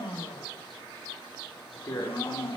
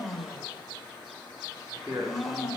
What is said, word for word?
Here.